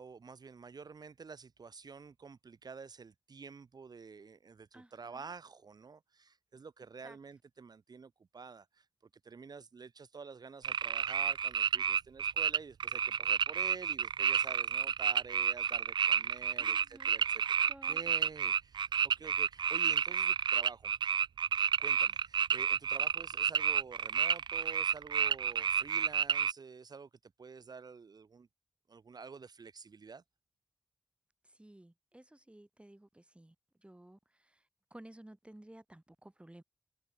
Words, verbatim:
o más bien, mayormente la situación complicada es el tiempo de de tu Ajá. trabajo, ¿no? Es lo que Exacto. realmente te mantiene ocupada, porque terminas le echas todas las ganas a trabajar cuando tu hijo está en la escuela y después hay que pasar por él y después ya sabes, ¿no? Tareas, dar de comer, Ujú. etcétera, etcétera. Correcto. Okey, okey, okey. Oye, y entonces de tu trabajo, cuéntame, eh, ¿en tu trabajo es es algo remoto, es algo freelance, es algo que te puedes dar al algún algún algo de flexibilidad? Sí, eso sí, te digo que sí. Yo con eso no tendría tampoco problema.